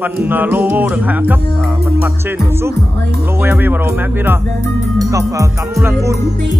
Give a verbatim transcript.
Phần uh, logo được hạ cấp ở phần mặt trên của súp logo e vê Pro Max Viết cọc uh, cắm lăn full.